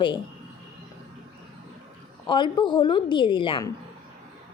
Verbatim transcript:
অল্প হলুদ দিয়ে দিলাম।